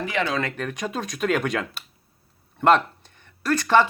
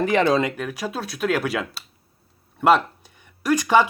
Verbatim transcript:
Diğer örnekleri çatır çutur yapacaksın. Bak üç kat